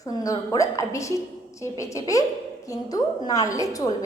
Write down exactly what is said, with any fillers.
সুন্দর করে, আর বেশি চেপে চেপে কিন্তু নাড়লে চলবে।